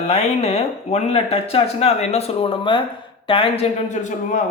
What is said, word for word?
Line ஒன்றில் touch ஆச்சுன்னா அதை என்ன சொல்லுவோம் நம்ம டேஞ்சென்ட்னு சொல்லி சொல்லுவோமா.